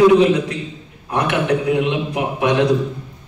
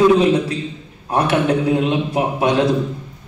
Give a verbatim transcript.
ഒരു കൊല്ലത്തിൽ ആ കണ്ടന്റുകളിലെ പലതും